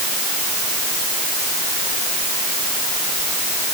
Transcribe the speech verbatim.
(no speech)